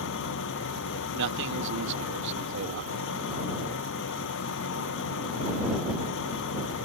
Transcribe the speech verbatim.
Nothing is easier, so